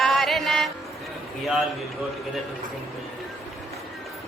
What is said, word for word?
We all will go together to the same place.